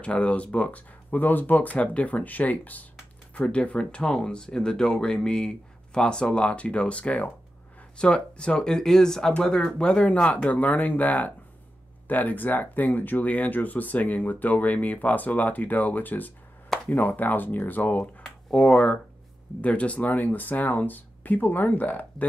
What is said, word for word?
out of those books. Well, those books have different shapes for different tones in the do, re, mi, fa, sol, la, ti, do scale. So, so it is whether whether or not they're learning that that exact thing that Julie Andrews was singing with do, re, mi, fa, sol, la, ti, do, which is, you know, a thousand years old, or they're just learning the sounds. People learned that. They